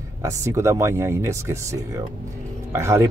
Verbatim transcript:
às cinco da manhã, inesquecível. Mas ralei